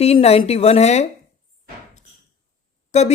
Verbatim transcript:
Eighteen ninety one है।